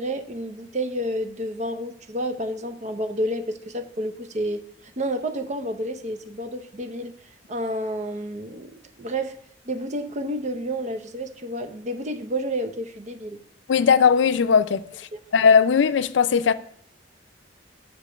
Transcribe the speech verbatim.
Une bouteille de vin rouge, tu vois, par exemple un bordelais, parce que ça, pour le coup, c'est... Non, n'importe quoi, un bordelais, c'est c'est Bordeaux, je suis débile. Un... Bref, des bouteilles connues de Lyon, là, je sais pas si tu vois. Des bouteilles du Beaujolais, ok, je suis débile. Oui, d'accord, oui, je vois, ok. Euh, oui, oui, mais je pensais faire